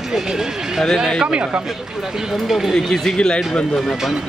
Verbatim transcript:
अरे नहीं, कम ही कम, किसी की लाइट बंद हो गया।